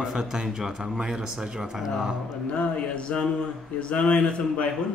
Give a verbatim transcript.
ፈታኝ ጨዋታ ማይረሳ ጨዋታ ነው እና የዛኑ የዛኑ አይነትም ባይሆን